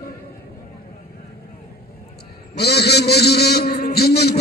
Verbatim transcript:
मौजूद